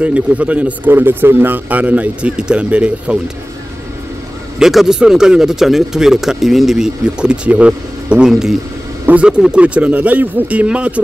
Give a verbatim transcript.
ni kufatanya na Skol ndetse na R Night iterambere Fund. Reka dusore kanya gato cyane tubereka ibindi bikurikiyeho ubundi uze kubukurikirana live imacu